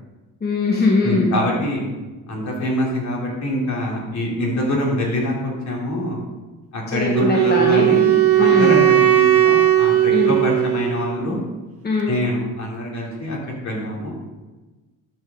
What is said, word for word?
హ్మ్. హుహు. కాబట్టి అంత ఫేమసే కాబట్టి ఇంకా ఇ ఇంత దూరం ఢిల్లీ దాకొచ్చాము. అక్కడెందుకున్నారు అని చేయకుండెళ్ళాలని. హ్మ్. అందరం కలిసి ఇంకా ఆ ట్రెక్‌లో హ్మ్. పరిచయమైన వాళ్ళు, హ్మ్. నేను అందరం కలిసి అక్కడికి వెళ్ళాము.